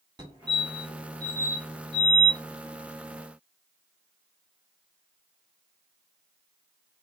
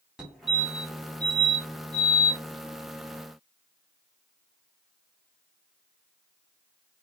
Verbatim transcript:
(no speech)